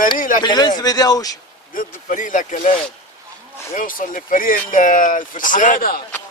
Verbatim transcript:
فريق بالنسبه دي اوشك ضد فريق لا كلام يوصل لفريق الفرسان